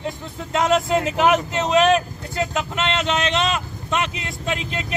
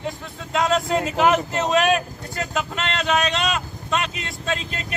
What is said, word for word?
इस विश्वविद्यालय से निकालते हुए इसे दफनाया जाएगा ताकि इस तरीके के